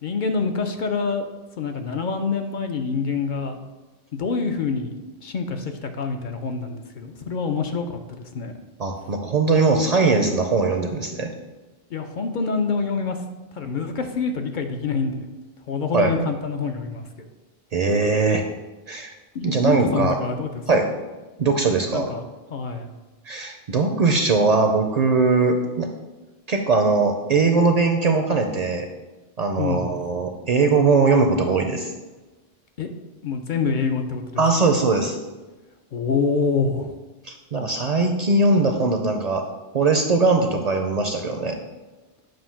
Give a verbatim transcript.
人間の昔からそのなんかななまんねんまえに人間がどういうふうに進化してきたかみたいな本なんですけど、それは面白かったですね。あ、なんか本当にもうサイエンスな本を読んでるんですね。いや、本当何でも読みます。ただ難しすぎると理解できないんで、ほどほどに簡単な本を読みますけど。ええー。じゃあ何か、はい、読書ですか？はい。読書は僕、結構あの、英語の勉強も兼ねて、あの、うん、英語本を読むことが多いです。え、もう全部英語ってことですか？あ、そうです、そうです。おお。なんか最近読んだ本だとなんか、フォレスト・ガンプとか読みましたけどね。